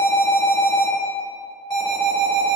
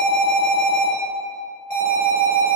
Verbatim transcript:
(no speech)